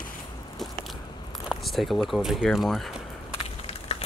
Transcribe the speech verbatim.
Let's take a look over here more.